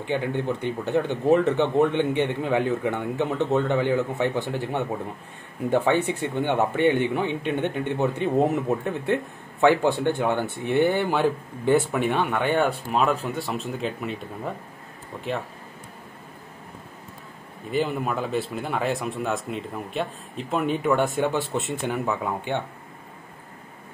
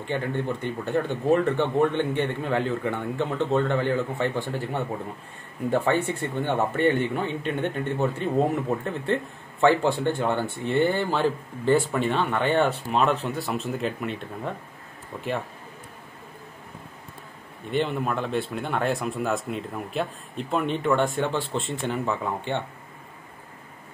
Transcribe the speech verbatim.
Okay ரெண்டு three போட்டு three போட்டாச்சு. அடுத்து கோல்டு இருக்கா, கோல்டில் இங்கே எதுக்குமே வேல்யூ இருக்குது. நான் இங்கே மட்டும் கோல்டோட வேல்யூ இருக்கும் ஃபைவ் பர்சன்டேஜ் இருக்கும், அதை போட்டுக்கணும். இந்த ஃபைவ் சிக்ஸுக்கு வந்து அதை அப்படியே எழுதிக்கணும். இன்ட்டு டுவெண்ட்டி ஃபோர் த்ரீ ஓம்னு போட்டுட்டு வித் ஃபைவ் பர்சன்டேஜ் டாலரன்ஸ். இதே மாதிரி பேஸ் பண்ணி தான் நிறையா மாடல்ஸ் வந்து சம்ஸ் வந்து கேட் பண்ணிட்டு இருக்காங்க. ஓகே இதே வந்து மாடலை பேஸ் பண்ணி தான் நிறைய சம்ஸ் வந்து ஆஸ்க் பண்ணிட்டு இருக்காங்க. ஓகே இப்போ நீட்டோட சிலபஸ் கொஸ்டின்ஸ் என்னன்னு பார்க்கலாம். ஓகே